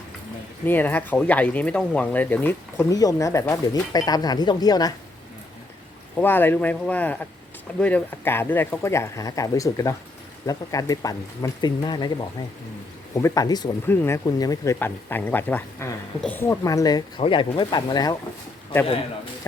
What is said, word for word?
นี่นะฮะเขาใหญ่นี่ไม่ต้องห่วงเลยเดี๋ยวนี้คนนิยมนะแบบว่าเดี๋ยวนี้ไปตามสถานที่ท่องเที่ยวนะเพราะว่าอะไรรู้ไหมเพราะว่าด้วยอากาศด้วยอะไรเขาก็อยากหาอากาศบริสุทธิ์กันเนาะแล้วก็การไปปั่นมันฟินมากนะจะบอกให้ผมไปปั่นที่สวนพึ่งนะคุณยังไม่เคยปั่นต่างจังหวัดใช่ป่ะมันโคตรมันเลยเขาใหญ่ผมไม่ปั่นมาแล้วแต่ผม